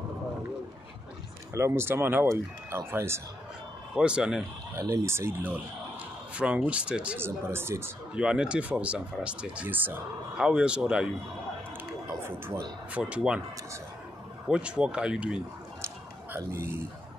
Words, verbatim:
Hello, Mister Man, how are you? I'm fine, sir. What's your name? My name is Said Lawal. From which state? Zamfara State. You are native of Zamfara State? Yes, sir. How years old are you? I'm forty-one. forty-one? Yes, sir. Which work are you doing? I'm a